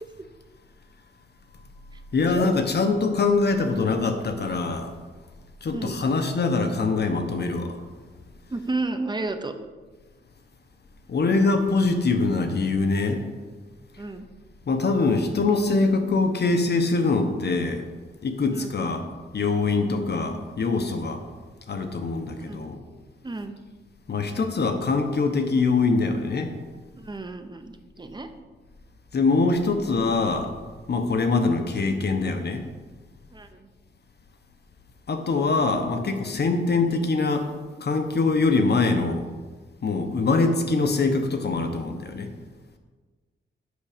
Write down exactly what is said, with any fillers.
いやーなんかちゃんと考えたことなかったからちょっと話しながら考えまとめるわ。うん、ありがとう。俺がポジティブな理由ね、うんまあ、多分人の性格を形成するのっていくつか要因とか要素があると思うんだけど、うんまあ、一つは環境的要因だよね。うんうんうんいいね。でもう一つは、まあ、これまでの経験だよね。うん、あとは、まあ、結構先天的な環境より前のもう生まれつきの性格とかもあると思うんだよね。